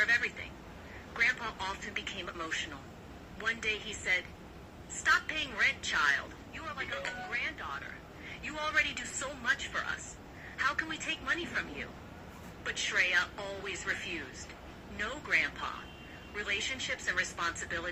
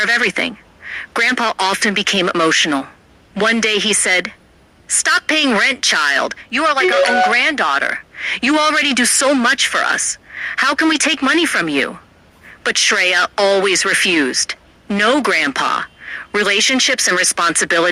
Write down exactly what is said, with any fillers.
of everything. Grandpa often became emotional. One day he said, "Stop paying rent, child. You are like our own granddaughter. You already do so much for us. How can we take money from you?" But Shreya always refused. "No, Grandpa. Relationships and responsibilities